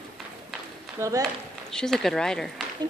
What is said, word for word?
A little bit? She's a good rider.